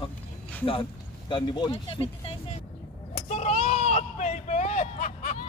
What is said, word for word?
Carnivore. Surot, baby!